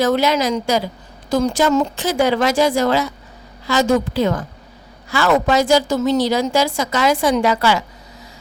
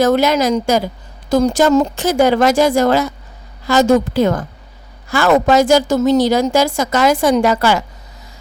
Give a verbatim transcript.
जेवल्यानंतर तुमच्या मुख्य दरवाजाजवळ हा धूप ठेवा. हा उपाय जर तुम्ही निरंतर सकाळ संध्याकाळ